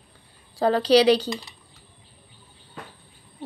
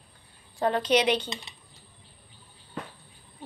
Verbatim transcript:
চলো খেয়ে দেখি।